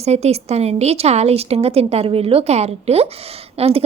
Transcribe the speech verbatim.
అయితే ఇస్తానండి. చాలా ఇష్టంగా తింటారు వీళ్ళు క్యారెట్. అందుకని